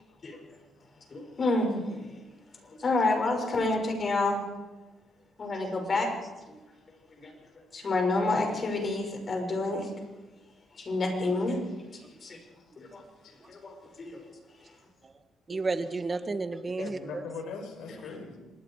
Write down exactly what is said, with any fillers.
Hmm. All right, while it's coming and checking out, I'm going to go back to my normal activities of doing nothing. You rather do nothing than to be in here? Nothing with us? That's good.